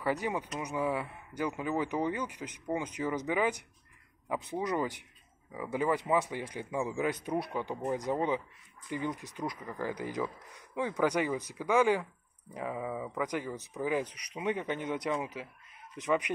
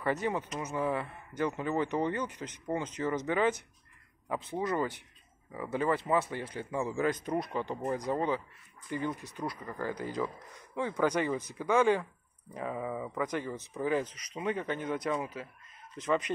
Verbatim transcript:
необходимо, это нужно делать нулевой ТО вилки, то есть полностью ее разбирать, обслуживать, доливать масло, если это надо, убирать стружку, а то бывает с завода с вилки стружка какая-то идет. Ну и протягиваются педали, протягиваются, проверяются штуны, как они затянуты. То есть вообще